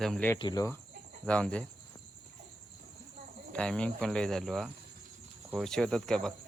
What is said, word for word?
एकदम late yellow जाऊन दे timing पण लय झालो हा. कोळशे होतात का बघ.